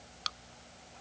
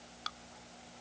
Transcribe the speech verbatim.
(no speech)